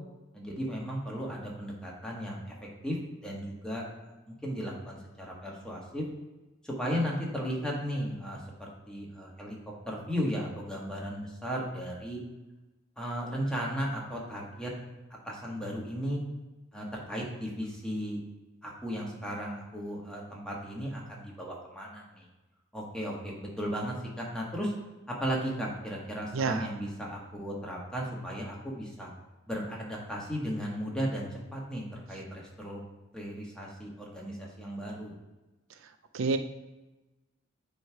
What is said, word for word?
Nah, jadi memang perlu ada pendekatan yang efektif dan juga mungkin dilakukan secara persuasif supaya nanti terlihat nih eh, seperti eh, helikopter view ya atau gambaran besar dari eh, rencana atau target atasan baru ini eh, terkait divisi aku yang sekarang aku eh, tempati ini akan dibawa kemana nih. Oke oke betul banget sih Kak. Nah terus apalagi Kak kira-kira saran Ya, yang bisa aku terapkan supaya aku bisa beradaptasi dengan mudah dan cepat nih terkait restrukturisasi organisasi yang baru. oke.